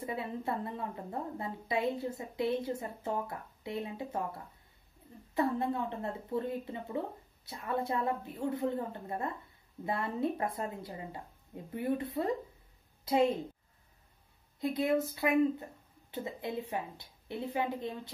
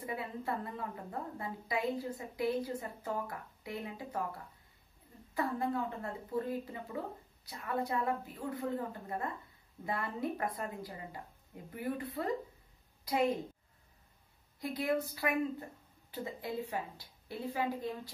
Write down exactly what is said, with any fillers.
కదా ఎంత అందంగా ఉంటుందో. దాని టైల్ చూసారు, టైల్ చూసారు, తోక, టైల్ అంటే తోక ఎంత అందంగా ఉంటుందో. అది పురి విప్పినప్పుడు చాలా చాలా బ్యూటిఫుల్గా ఉంటుంది కదా, దాన్ని ప్రసాదించాడంట. A beautiful tile. He gave strength to the elephant. ఎలిఫెంట్కి ఏమి